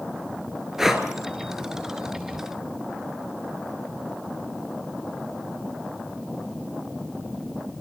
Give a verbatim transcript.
(no speech)